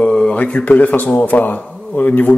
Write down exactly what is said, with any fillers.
euh, récupérer de façon, enfin, au niveau